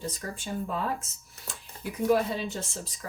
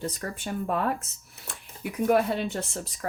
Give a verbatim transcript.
description box. You can go ahead and just subscribe